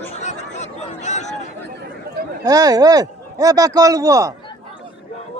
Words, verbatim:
Hey, hey, hey, back all over.